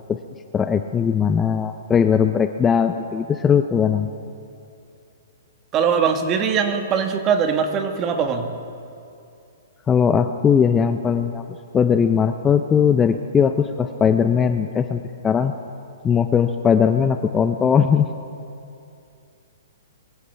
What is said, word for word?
terus Easter egg-nya gimana, trailer breakdown gitu-gitu seru tuh kan. Kalau abang sendiri yang paling suka dari Marvel film apa bang? Kalau aku ya yang paling aku suka dari Marvel tuh dari kecil aku suka Spider-Man. Kayak sampai sekarang semua film Spider-Man aku tonton.